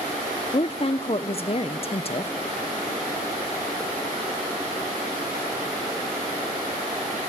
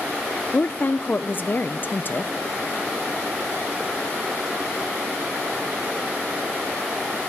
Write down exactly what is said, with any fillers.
Lord Fancourt was very attentive.